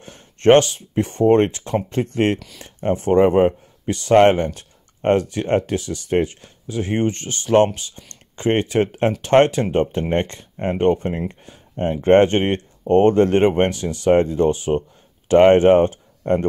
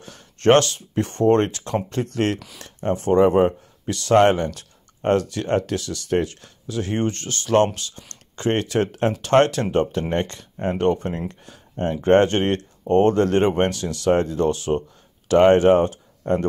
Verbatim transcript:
just before it completely and forever be silent as the, at this stage. There's a huge slumps created and tightened up the neck and opening, and gradually all the little vents inside it also died out, and